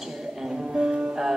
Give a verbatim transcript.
and uh,